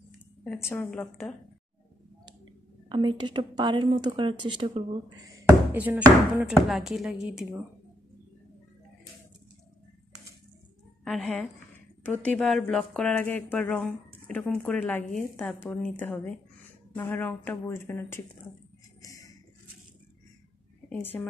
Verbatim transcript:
আচ্ছা আমার ব্লগটা আমি এটা একটা পাড়ের মতো করার চেষ্টা করব, এই জন্য সম্পূর্ণটা লাগিয়ে লাগিয়ে দিব। আর হ্যাঁ, প্রতিবার ব্লগ করার আগে একবার রং এরকম করে লাগিয়ে তারপর নিতে হবে, না হয় রংটা বসবে না ঠিকভাবে। এই যে